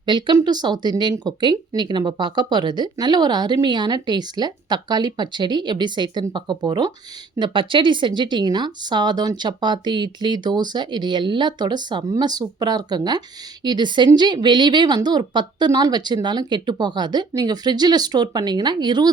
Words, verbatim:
Welcome to south Indian cooking. இன்றைக்கி நம்ம பார்க்க போகிறது நல்ல ஒரு அருமையான டேஸ்ட்டில் தக்காளி பச்சடி எப்படி செய்யுதுன்னு பார்க்க போகிறோம். இந்த பச்சடி செஞ்சிட்டிங்கன்னா சாதம், சப்பாத்தி, இட்லி, தோசை இது எல்லாத்தோட செம்ம சூப்பராக இருக்குங்க. இது செஞ்சு வெளியே வந்து ஒரு பத்து நாள் வச்சுருந்தாலும் கெட்டு போகாது. நீங்கள் ஃப்ரிட்ஜில் ஸ்டோர் பண்ணிங்கன்னா இருபது